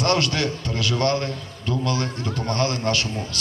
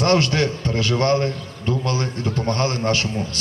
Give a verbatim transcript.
завжди переживали, думали і допомагали нашому